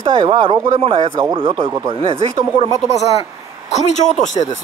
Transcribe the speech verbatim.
自体はろくでもないやつがおるよということでね、ぜひともこれ的場さん組長としてです